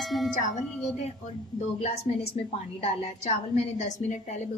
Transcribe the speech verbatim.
मैंने चावल लिए थे और दो ग्लास मैंने इसमें पानी डाला है। चावल मैंने दस मिनट पहले